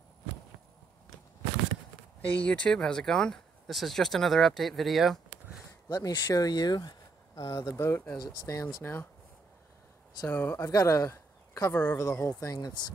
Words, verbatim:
Hey YouTube, how's it going? This is just another update video. Let me show you uh, the boat as it stands now. So I've got a cover over the whole thing. It's